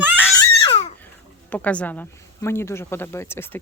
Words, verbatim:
показала. Мені дуже подобається ось такі